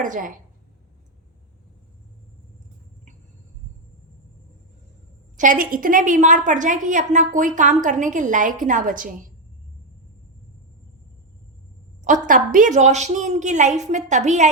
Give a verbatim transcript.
पड़ जाए। शायद इतने बीमार पड़ जाए कि ये अपना कोई काम करने के लायक ना बचे। और तब भी रोशनी इनकी लाइफ में तभी आई